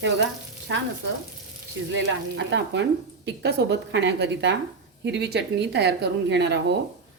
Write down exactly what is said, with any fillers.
हे बघा छान असं शिजलेलं आहे। आता आपण टिक्का सोबत खाण्याकरिता हिरवी चटणी तयार करून घेणार आहोत।